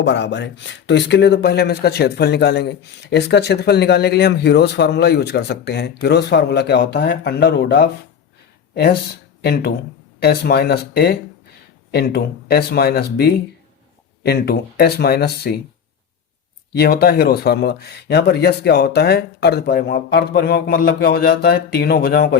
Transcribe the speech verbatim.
बराबर है। तो इसके लिए तो पहले हम इसका क्षेत्रफल निकालेंगे। इसका क्षेत्रफल निकालने के लिए हम हीरोज फार्मूला यूज कर सकते हैं। हीरोज फार्मूला क्या होता है, under root of S into S minus A into S minus B into S minus सी, ये होता है हीरोज फार्मूला। यहाँ पर यस क्या होता है, अर्ध परिमाप। अर्ध परिमाप का मतलब क्या हो जाता है, तीनों भुजाओं का